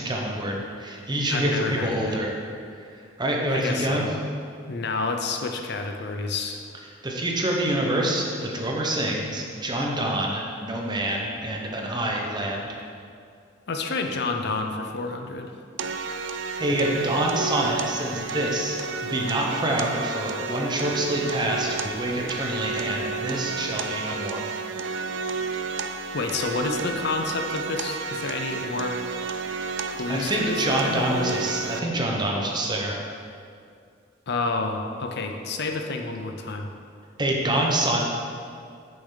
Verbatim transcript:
downward. You should get for people older. All right, go ahead, keep going. Now let's switch categories. The future of the universe, the drummer sings, John Donne, No Man, and An I Land. Let's try John Donne for four hundred. A Dawn sonnet says this, be not proud, for one short sleep past, we wake eternally, and this shall be no more. Wait, so what is the concept of this? Is there any more? I think John Donne was a, I think John Donne was a singer. Oh, okay. Say the thing one more time. A dawn sonnet.